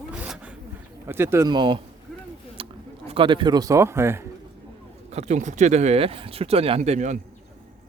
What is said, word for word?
어쨌든 뭐 국가대표로서 예, 각종 국제대회에 출전이 안 되면